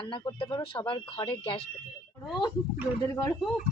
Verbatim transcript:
রান্না করতে পারো, সবার ঘরে গ্যাস পেতে যাবে। রোদের গরম